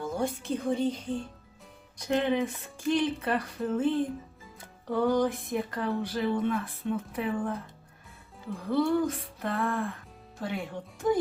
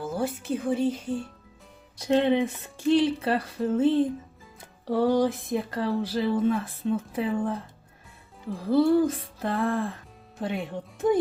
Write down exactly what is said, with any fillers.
волоські горіхи. Через кілька хвилин ось яка вже у нас нутелла густа. Приготуй.